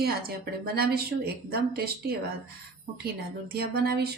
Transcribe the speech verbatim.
આજે આપણે બનાવીશું એકદમ ટેસ્ટી એવા મુઠ્ઠીના દૂધિયા બનાવીશું।